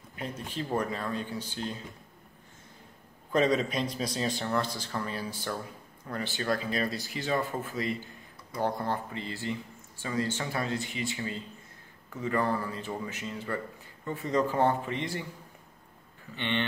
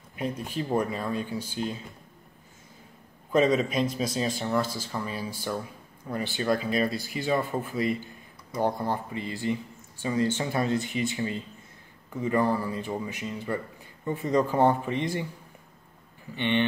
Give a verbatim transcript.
paint the keyboard now. You can see quite a bit of paint's missing as some rust is coming in, so I'm going to see if I can get all these keys off. Hopefully they'll all come off pretty easy. Some of these, sometimes these keys can be glued on on these old machines, but hopefully they'll come off pretty easy. And